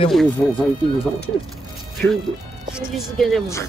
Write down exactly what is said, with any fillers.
でも。最近の。休日系でも。